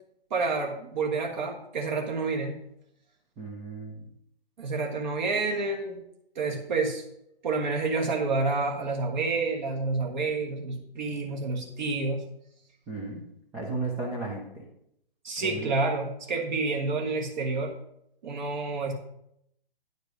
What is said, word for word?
para volver acá, que hace rato no vienen. Mm. Hace rato no vienen, entonces pues por lo menos ellos a saludar a, a las abuelas, a los abuelos, a los primos, a los tíos. Mm. A eso uno extraña a la gente. Sí, claro, es que viviendo en el exterior uno